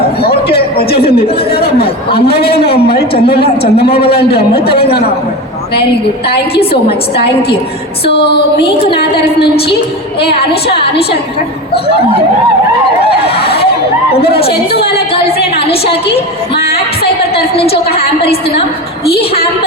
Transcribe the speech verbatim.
Okay వచ్చేసింది. అందమైన అమ్మాయి, చందమ చందమామ లాంటి అమ్మాయి, తెలంగాణ అమ్మాయి. Very good, thank you so much, thank you. So మీకు నా తరఫు నుంచి ఏ అనుష అనుష చందు వాళ్ళ గర్ల్ ఫ్రెండ్ అనుషకి మా యాక్ట్ ఫైబర్ తరఫు నుంచి ఒక హ్యాంపర్ ఇస్తున్నాం. ఈ హ్యాంపర్